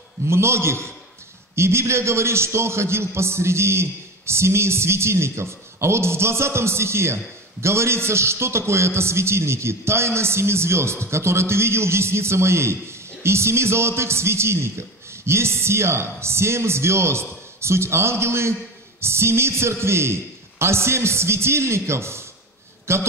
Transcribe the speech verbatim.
многих. И Библия говорит, что он ходил посреди семи светильников. А вот в двадцатом стихе говорится, что такое это светильники. Тайна семи звезд, которые ты видел в деснице моей, и семи золотых светильников. Есть сия, семь звезд, суть ангелы семи церквей, а семь светильников, которые